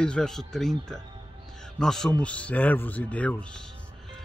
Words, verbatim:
verso trinta. Nós somos servos de Deus.